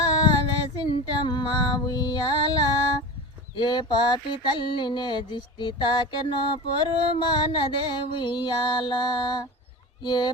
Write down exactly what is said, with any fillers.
వేసింటమ్మ ఉయ్యాల ఏ పాపి తల్లినే దిష్టి తాకెనో పొరుమానదే ఉయ్యాల ఏ